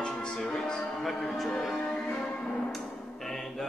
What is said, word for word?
watching the series. I hope you enjoyed it. And uh,